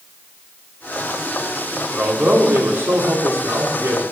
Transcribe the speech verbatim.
Although they were so helpless and all together,